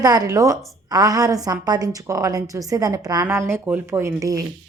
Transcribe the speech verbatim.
దారిలో ఆహారం సంపాదించుకోవాలని చూసి దాని ప్రాణాలనే కోల్పోయింది.